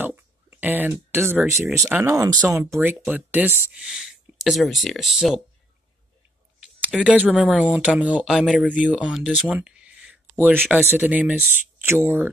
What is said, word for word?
Oh, and this is very serious. I know I'm so on break, but this is very serious. So, if you guys remember a long time ago, I made a review on this one, which I said the name is George